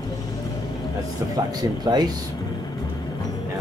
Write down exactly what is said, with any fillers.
That's the flux in place.